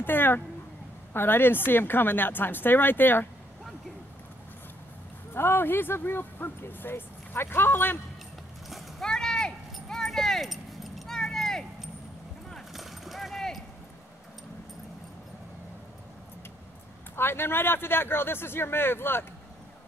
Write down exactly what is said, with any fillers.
There. All right, I didn't see him coming that time. Stay right there. Pumpkin. Oh, he's a real pumpkin face. I call him. Barney! Barney! Barney! Come on, Barney! All right, and then right after that, girl, this is your move. Look,